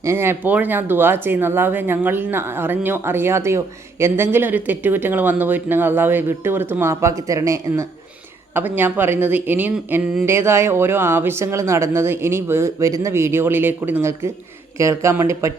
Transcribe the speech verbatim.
ഞാൻ എപ്പോഴും ഞാൻ ദുആ ചെയ്യുന്നു, അല്ലാഹുവേ ഞങ്ങളിൽ നിന്ന് അറിഞ്ഞോ അറിയാതെയോ എന്തെങ്കിലും ഒരു തെറ്റുകുറ്റങ്ങൾ വന്നു പോയിട്ടുണ്ടെങ്കിൽ അല്ലാഹുവേ വിട്ടുപുറത്ത് മാപ്പാക്കി തരണേ എന്ന്. അപ്പം ഞാൻ പറയുന്നത് ഇനിയും എൻ്റേതായ ഓരോ ആവശ്യങ്ങൾ നടന്നത് ഇനി വരുന്ന വീഡിയോകളിലേക്ക് കൂടി നിങ്ങൾക്ക് കേൾക്കാൻ വേണ്ടി പറ്റും.